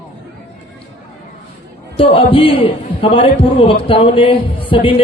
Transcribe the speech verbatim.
तो अभी हमारे पूर्व वक्ताओं ने सभी ने